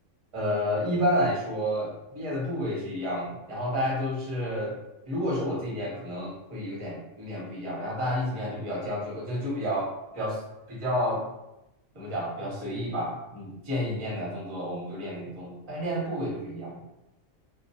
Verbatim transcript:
呃，一般来说，练的部位是一样的，然后大家都是，如果是我自己练，可能会有点有点不一样，然后大家一起练就比较将就，就就比较比较比较怎么讲，比较随意吧。你建议练哪个动作，我们就练哪个动作，但是练的部位不一样。